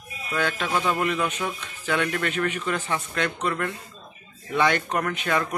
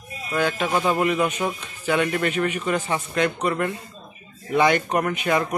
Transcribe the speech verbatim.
তো একটা কথা বলি দর্শক, চ্যানেলটি বেশি বেশি করে সাবস্ক্রাইব করবেন, লাইক কমেন্ট শেয়ার